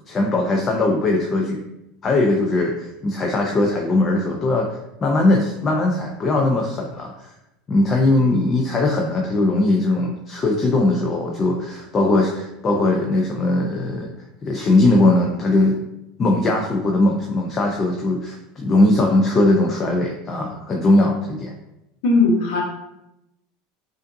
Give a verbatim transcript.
前保胎三到五倍的车距。还有一个就是你踩刹车、踩油门的时候都要慢慢的、慢慢踩，不要那么狠了。嗯，它因为你你踩得狠了，它就容易这种车制动的时候，就包括包括那什么呃行进的过程，它就猛加速或者猛猛刹车，就容易造成车的这种甩尾啊，很重要这一点。嗯，好。